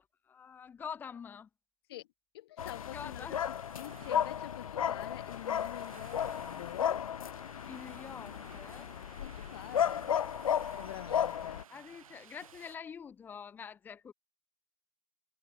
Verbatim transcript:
Uh, Gotham. Sì, io pensavo fosse una Gotham. che invece ha fatto fare il New York. Di New York. Quanto pare? Veramente. Ah, sì, cioè, grazie dell'aiuto, ma cioè,